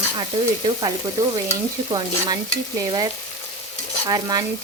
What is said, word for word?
అటు ఇటు కలుపుతూ వేయించుకోండి. మంచి ఫ్లేవర్ ఆర్ మంచి